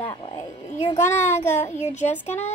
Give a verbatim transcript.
that way. You're gonna go, you're just gonna